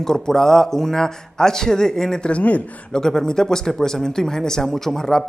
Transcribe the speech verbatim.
incorporada una H D N tres mil, lo que permite pues que el procesamiento de imágenes sea mucho más rápido.